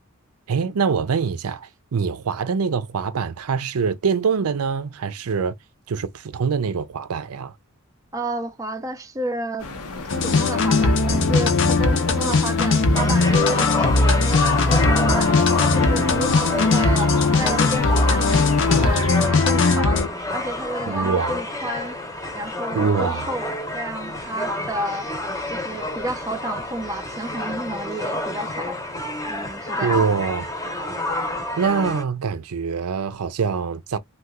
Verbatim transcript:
哎，那我问一下，你滑的那个滑板，它是电动的呢，还是就是普通的那种滑板呀？呃，我滑的是普通的滑板，但是它跟普通的滑板滑板又有点区别，因为它跟普通的就是比普通的再有一点好看一点，呃，更长，而且它有点就是更哇宽，然后更哇厚，这样它的就是比较好掌控吧，平衡能力也比较好。嗯，是这样。哇，那感觉好像在